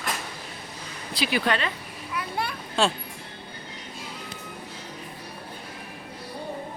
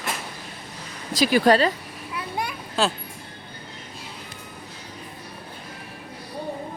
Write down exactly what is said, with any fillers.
Çık yukarı. Anne. Heh.